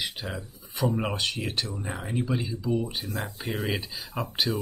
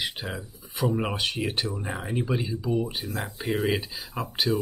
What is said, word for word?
from last year till now. Anybody who bought in that period up till